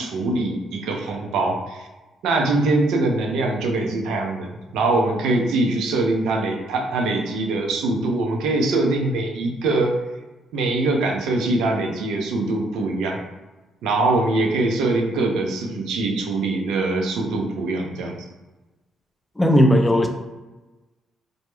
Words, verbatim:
处理一个风暴。那今天这个能量就可以是太阳能，然后我们可以自己去设定它累它它累积的速度，我们可以设定每一个每一个感测器它累积的速度不一样，然后我们也可以设定各个伺服器处理的速度不一样，这样子。那你们有